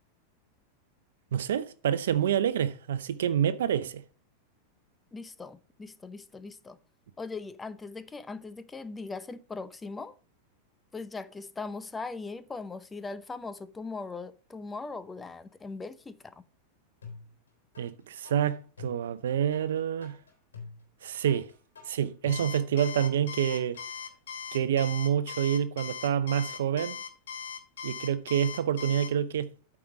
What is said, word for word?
No sé, parece muy alegre, así que me parece. Listo, listo, listo, listo. Oye, y antes de que, antes de que digas el próximo, pues ya que estamos ahí, podemos ir al famoso Tomorrow, Tomorrowland en Bélgica. Exacto, a ver. Sí, sí, es un festival también que quería mucho ir cuando estaba más joven y creo que esta oportunidad creo que